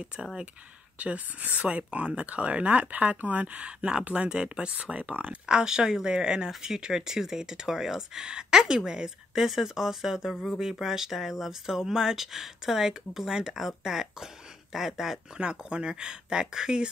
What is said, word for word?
to like just swipe on the color, not pack on, not blend it, but swipe on. I'll show you later in a future Tuesday tutorials. Anyways, this is also the Ruby brush that I love so much to like blend out that that that not corner that crease